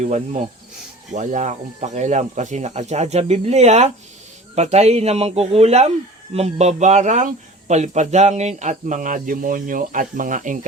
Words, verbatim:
Iwan mo. Wala akong pakialam kasi nakasaad sa Biblia, patay na mangkukulam, mambabarang, palipadangin at mga demonyo at mga engkanto.